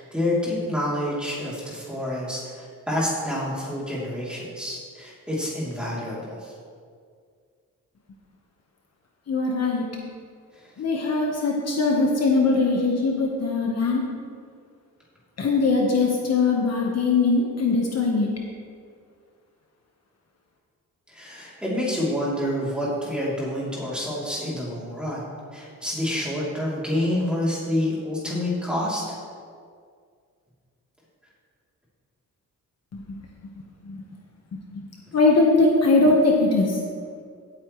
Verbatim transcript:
Their deep knowledge of the forest, passed down through generations, it's invaluable. You are right. They have such a sustainable relationship with the land and they are just uh, bargaining in and destroying it. It makes you wonder what we are doing to ourselves in the long run. Is the short term gain worth the ultimate cost? I don't think I don't think it is.